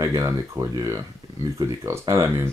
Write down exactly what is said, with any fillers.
megjelenik, hogy működik az elemünk,